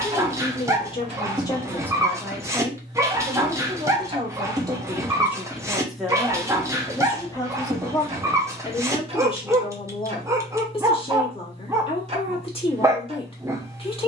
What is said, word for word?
Usually the gentleman's judgment's part, I explained. The man who wasn't told contradicting Bishop Pottsville Road, but Mister Pelt was at the Rockaway, and in no condition to go on alone. Mister Shave Longer, I will pour out the tea while we wait. Do you take